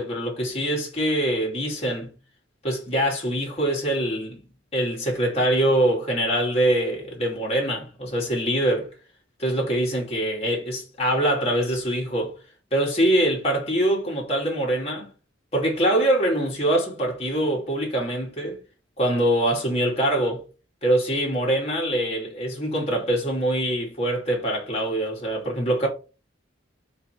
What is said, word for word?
pero lo que sí es que dicen, pues ya su hijo es el, el secretario general de, de Morena, o sea, es el líder. Entonces lo que dicen que es, habla a través de su hijo. Pero sí, el partido como tal de Morena, porque Claudia renunció a su partido públicamente cuando asumió el cargo. Pero sí, Morena le, es un contrapeso muy fuerte para Claudia. O sea, por ejemplo,